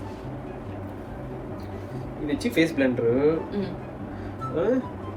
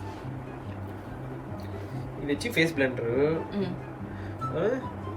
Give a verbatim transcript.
ఇది వచ్చి face blender.